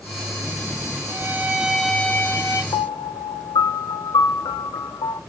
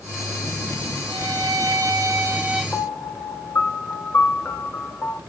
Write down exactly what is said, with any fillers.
(no speech)